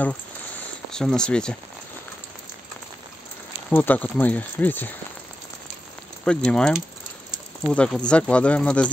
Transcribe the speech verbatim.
Все на свете. Вот так вот мы ее, видите, поднимаем. Вот так вот закладываем. Надо